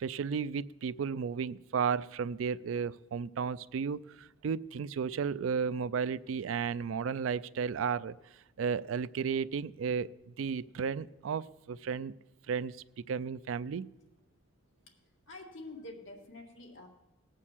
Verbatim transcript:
especially with people moving far from their uh, hometowns. Do you do you think social uh, mobility and modern lifestyle are uh, creating uh, the trend of friend friends becoming family? I think they definitely are.